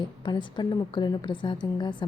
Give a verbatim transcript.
పనసపండు ముక్కలను ప్రసాదంగా